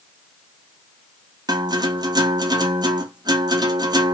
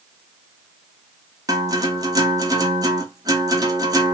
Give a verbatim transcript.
(no speech)